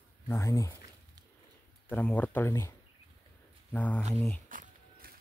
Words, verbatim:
Nah ini tanam wortel ini. Nah ini